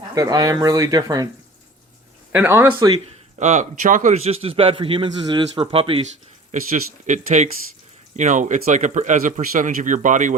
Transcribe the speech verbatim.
that I am really different. And honestly, uh, chocolate is just as bad for humans as it is for puppies. It's just, it takes, you know, it's like a, as a percentage of your body weight.